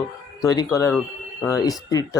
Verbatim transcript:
তৈরি করার স্পিডটা